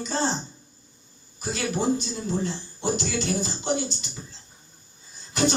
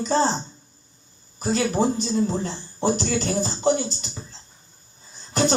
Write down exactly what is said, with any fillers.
그러니까 그게 뭔지는 몰라. 어떻게 된 사건인지도 몰라. 그래서